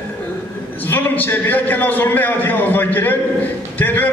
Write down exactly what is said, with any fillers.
zulüm çebiye, gene zulme hadiye Allah giren,